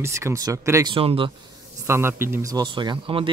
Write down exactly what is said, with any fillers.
Bir sıkıntısı yok. Direksiyonu da standart bildiğimiz Volkswagen ama